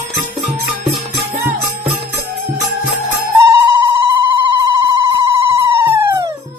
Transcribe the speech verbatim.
(no speech)